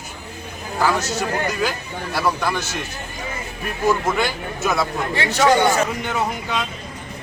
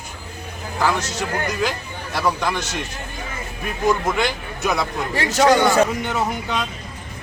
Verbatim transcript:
ধানের শীষে ভোট দিবে এবং ধানের শীষ বিপুল ভোটে জয়লাভ করবে ইনশাআল্লাহ। তারুণ্যের অহংকার,